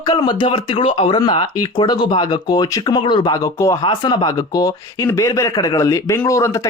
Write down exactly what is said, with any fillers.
local ಮಧ್ಯವರ್ತಿಗಳು ಅವರನ್ನ ಈ ಕೊಡಗು ಭಾಗಕ್ಕೋ ಚಿಕ್ಕಮಗಳೂರು ಭಾಗಕ್ಕೋ ಹಾಸನ ಭಾಗಕ್ಕೋ ಇನ್ನು ಬೇರೆ ಬೇರೆ ಕಡೆಗಳಲ್ಲಿ ಬೆಂಗಳೂರು ಅಂತ